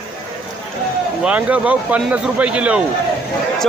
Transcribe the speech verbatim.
वांग भाऊ पन्नास रुपये किलो.